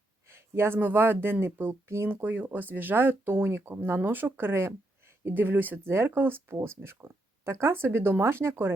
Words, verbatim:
Я змиваю денний пил пінкою, освіжаю тоніком, наношу крем і дивлюсь у дзеркало з посмішкою. Така собі домашня корекція.